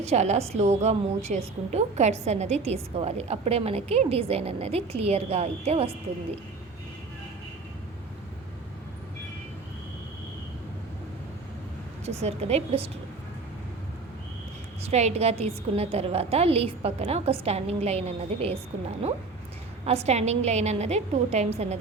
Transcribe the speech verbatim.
చాలా స్లోగా మూవ్ చేసుకుంటూ కట్స్ అన్నది తీసుకోవాలి. అప్పుడే మనకి డిజైన్ అన్నది క్లియర్గా అయితే వస్తుంది. చూసారు కదా, ఇప్పుడు స్ట్రైట్గా తీసుకున్న తర్వాత లీఫ్ పక్కన ఒక స్టాండింగ్ లైన్ అన్నది వేసుకున్నాను. ఆ స్టాండింగ్ లైన్ అన్నది టూ టైమ్స్ అన్నది